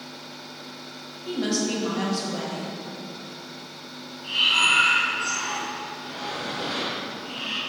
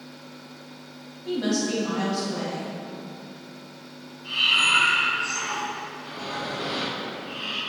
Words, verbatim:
He must be miles away.